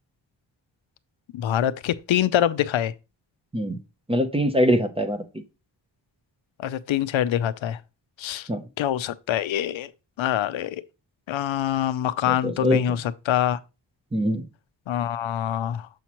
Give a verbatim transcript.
भारत के तीन तरफ दिखाए। हम्म मतलब तीन साइड दिखाता है भारत की। अच्छा, तीन साइड दिखाता है। हाँ। क्या हो सकता है ये? अरे, आ, सोचो मकान तो नहीं हो सोचो। सकता। हम्म आ,